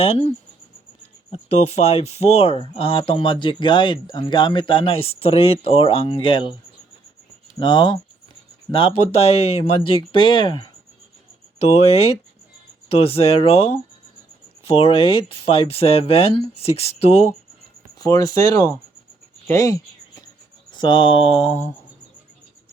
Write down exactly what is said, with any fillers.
two five four ang atong magic guide. Ang gamit ana straight or angle. No? Napod tay magic pair. two eight, two zero, four eight, five seven, six two, four zero. Okay? So